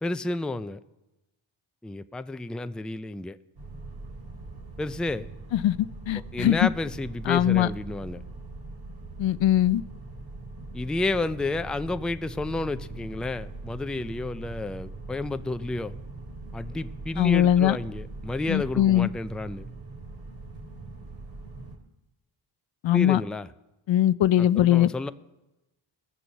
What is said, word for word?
பெருசுன்னுவாங்க. நீங்க பார்த்துருக்கீங்களான்னு தெரியல இங்க. பெருசு. என்ன பெருசு இப்படி பேசுற ஆமா. அப்படின்னுவாங்க. ம், ம். இதையே வந்து அங்க போயிட்டு சொன்னோம்னு வச்சுக்கங்களேன், மதுரையிலயோ இல்ல கோயம்புத்தூர்லயோ அடி பின்னி அவ்வளதான். எடுத்துருவாய்ங்க. மரியாதை ம், குடுக்க ம். மாட்டேன்றான்னு. ஆமா. புரியுதுங்களா? ம். புரியுது, நான் புரியுது. சொல்ல சொல்ல